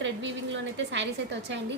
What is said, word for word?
Thread weaving లోనైతే saris అయితే వచ్చాయండి.